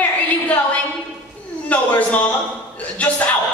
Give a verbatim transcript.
Where are you going? Nowhere's, Mama. Just out.